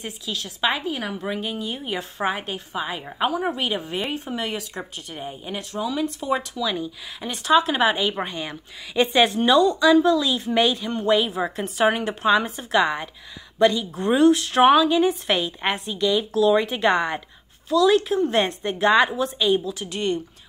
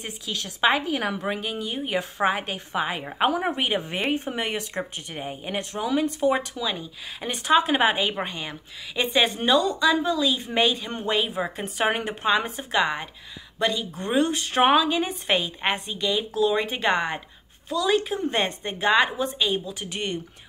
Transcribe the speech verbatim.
This is Keisha Spivey, and I'm bringing you your Friday Fire. I want to read a very familiar scripture today, and it's Romans four twenty, and it's talking about Abraham. It says, "No unbelief made him waver concerning the promise of God, but he grew strong in his faith as he gave glory to God, fully convinced that God was able to do